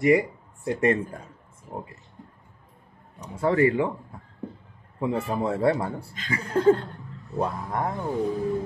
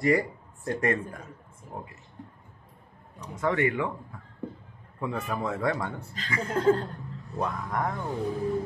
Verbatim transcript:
Y setenta. Ok. Vamos a abrirlo con nuestra modelo de manos. ¡Wow!